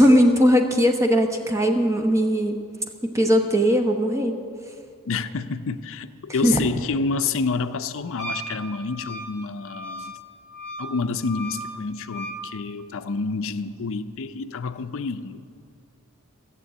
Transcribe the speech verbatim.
me empurra aqui, essa grade cai, me, me pisoteia, eu vou morrer. Eu sei que uma senhora passou mal, acho que era mãe de alguma, alguma das meninas que foi no show, porque eu tava num mundinho com o hiper e tava acompanhando.